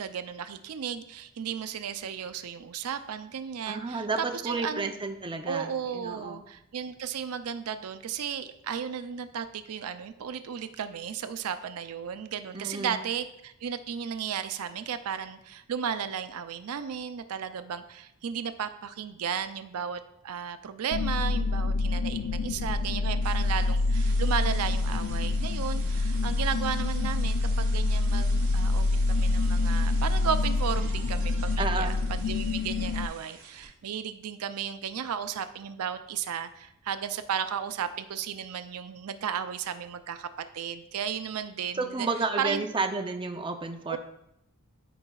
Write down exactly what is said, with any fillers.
gano'n nakikinig, hindi mo sinerseryoso yung usapan, ganyan. Ah, dapat Tapos yung fully ano present talaga, yun, oo. oo, yun kasi yung maganda dun kasi ayaw na din ng tatay ko yung ano, yung paulit-ulit kami sa usapan na yun, gano'n. Kasi Mm. dati yun at yun yung nangyayari sa'min kaya parang lumalala yung away namin na talaga bang hindi napapakinggan yung bawat, ah, problema, yung bawat hinanaing ng isa, ganyan. Kaya parang lalong lumalala yung away. Ngayon, ang ginagawa naman namin kapag ganyan mag, ah, open kami ng mga parang nag-open forum din kami Oo. pamilya 'pag may ganyang away. Mahilig din kami yung ganyan kakausapin yung bawat isa hanggang sa parang kakausapin kung sino man yung nagkaaway sa'ming magkakapatid. Kaya yun naman din So, na kumbaga parang organisado din yung open forum?